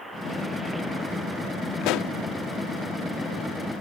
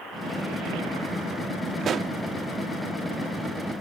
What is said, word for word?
(no speech)